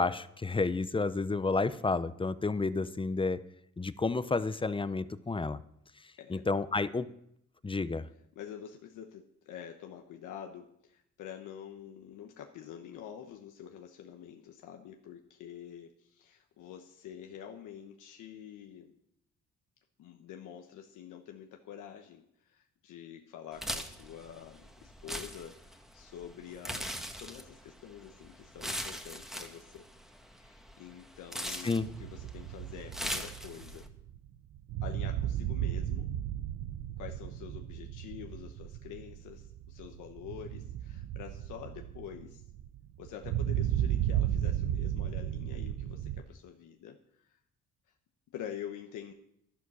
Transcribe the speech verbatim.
acho que é isso, às vezes eu vou lá e falo. Então eu tenho medo, assim, de de como eu fazer esse alinhamento com ela. Então aí o diga. Mas aí você precisa ter eh, tomar cuidado pra não não ficar pisando em ovos no seu relacionamento, sabe, porque você realmente, hum, demonstra, assim, não ter muita coragem de falar com a sua esposa sobre a sobre essas questões, assim, que são importantes pra você. Então, o que Sim. você tem que fazer é, primeira coisa, alinhar consigo mesmo, quais são os seus objetivos, as suas crenças, os seus valores, pra só depois você até poderia sugerir que ela fizesse o mesmo: "Olha, alinha aí o que você quer pra sua vida, pra eu enten